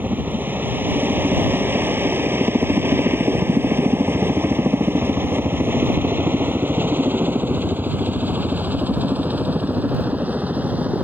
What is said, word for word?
(no speech)